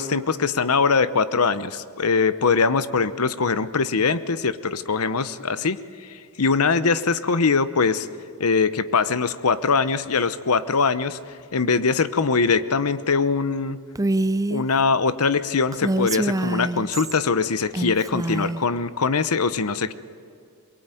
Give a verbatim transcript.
tiempos que están ahora de cuatro años. Eh, podríamos, por ejemplo, escoger un presidente, ¿cierto? Lo escogemos así. Y una vez ya está escogido, pues eh, que pasen los cuatro años, y a los cuatro años, en vez de hacer como directamente un, una otra elección, se podría hacer como una consulta sobre si se quiere continuar con, con ese o si no se